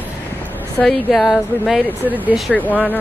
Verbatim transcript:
So you guys, we made it to the district winery.